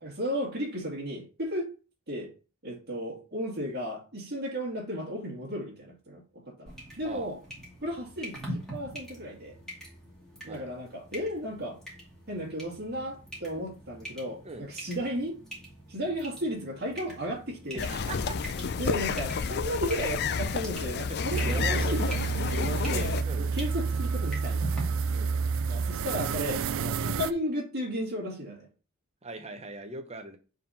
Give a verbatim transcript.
それをクリックしたときに、ププって、えっと、音声が一瞬だけオンになってまたオフに戻るみたいなことが分かったな。でも、これ発生率 じゅっパーセント くらいで、だからなんか、えなんか変な挙動すんなって思ってたんだけど、うん、なんか次第に、次第に発生率が体感上がってきて、で、なんか、そんなぐらいやったので、なんか、それでやらないんだって思って、継続することにしたい。そしたら、これ、タカミングっていう現象らしいんだね。はいはいはいはい、よくある。